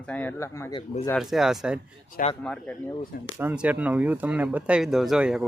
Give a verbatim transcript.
અઢી લાખમાં કંઈક બજાર છે આ સાઈડ શાક માર્કેટ ને એવું છે. સનસેટનો વ્યૂ તમને બતાવી દઉં જો એક